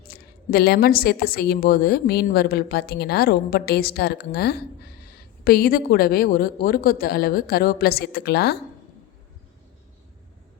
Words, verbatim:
இந்த லெமன் சேர்த்து செய்யும்போது மீன் வறுவல் பார்த்திங்கன்னா ரொம்ப டேஸ்ட்டாக இருக்குங்க. இப்போ இது கூடவே ஒரு ஒரு கொத்து அளவு கருவேப்பிலை சேர்த்துக்கலாம்.